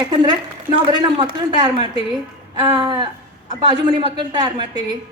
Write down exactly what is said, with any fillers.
ಯಾಕಂದರೆ ನಾವು ಬರೀ ನಮ್ಮ ಮಕ್ಕಳನ್ನ ತಯಾರು ಮಾಡ್ತೀವಿ, ಬಾಜು ಮನೆ ಮಕ್ಕಳನ್ನ ತಯಾರು ಮಾಡ್ತೀವಿ,